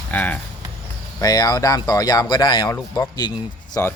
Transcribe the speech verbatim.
อ่าไปเอาด้ามต่อยาวก็ได้เอาลูกบล็อกยิงสอด